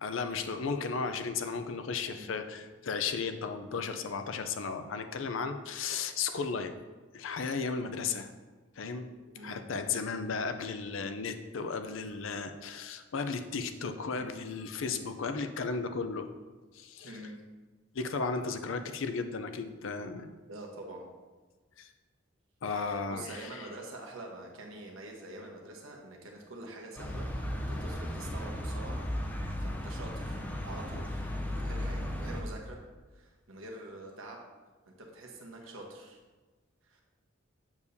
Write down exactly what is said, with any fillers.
لا مش ل- ممكن اه عشرين سنة، ممكن نخش في في عشرين تمنتاشر سبعتاشر سنة بقى. هنتكلم عن سكول لايف، الحياة أيام المدرسة. فاهم؟ الحياة بتاعت زمان بقى، قبل ال- النت وقبل ال وقبل التيك توك وقبل الفيسبوك وقبل الكلام ده كله. مم. ليك طبعا انت ذكريات كتير جدا اكيد. لا طبعا. آه. بص، ايام المدرسه احلى ما كان يميز ايام المدرسه ان كانت كل حاجه سهله، انت طفل بتستوعب بسرعه، فانت شاطر على طول، من غير من غير مذاكره، من غير تعب، انت بتحس انك شاطر.